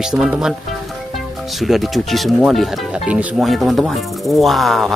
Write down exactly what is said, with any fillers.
teman-teman sudah dicuci semua. Lihat-lihat ini semuanya teman-teman. Wow.